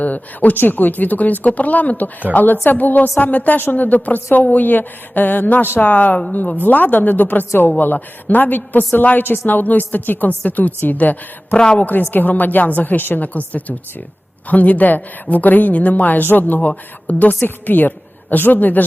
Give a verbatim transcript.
очікують від українського парламенту, так. але це було саме те, що не допрацьовує е, наша влада, не допрацьовувала, навіть посилаючись на одну із статті Конституції, де право українських громадян захищене Конституцією. Ніде в Україні немає жодного до сих пір, жодної держави,